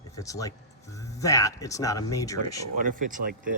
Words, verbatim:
If it's like that, it's not a major what, issue. What if it's like this?